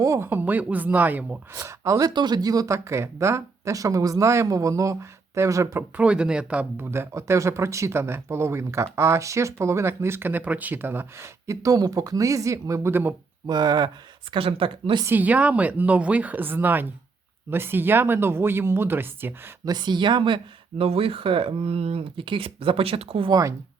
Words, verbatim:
ми узнаємо. Але то вже діло таке, да? Те, що ми узнаємо, воно те вже пройдений етап буде, оте вже прочитане половинка, а ще ж половина книжки не прочитана. І тому по книзі ми будемо, скажімо так, носіями нових знань, носіями нової мудрості, носіями нових м, якихось започаткувань.